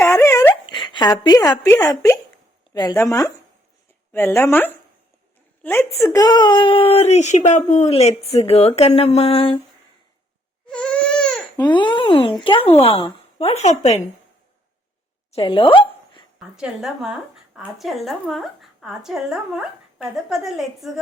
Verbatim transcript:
అరే అరే happy happy happy వెళ్దామా వెళ్దామా let's go Rishi Babu let's go Kannamma क्या हुआ what happened चलो आज चलदामा आज चलदामा आज चलदामा पद पद लेट्स गो